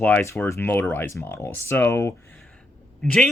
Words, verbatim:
applies for his motorized models. So James